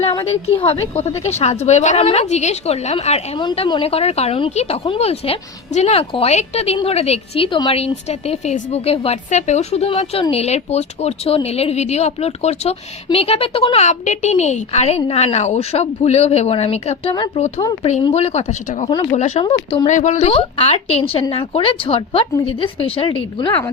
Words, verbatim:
আমাদের কি হবে, কোথা থেকে সাজবো এবার আমরা জিজ্ঞেস করলাম। আর এমনটা মনে করার কারণ কি, তখন বলছে যে না কয়েকটা দিন ধরে দেখছি তোমার ইনস্টাতে, ফেসবুকে, হোয়াটসঅ্যাপেও শুধুমাত্র নেলের পোস্ট করছো, নেলের ভিডিও আপলোড করছো, মেকআপের তো কোনো আপডেটই নেই। আরে না না ওসব ভুলেও ভেবো না, মেকআপটা আমার প্রথম প্রেম বলে কথা, সেটা কখনো ভোলা সম্ভব? তোমরাই বলো। আর টেনশন না করে ঝটপট নিজেদের স্পেশাল ডেটগুলো আমাদের